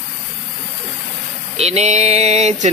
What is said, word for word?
Ini jenis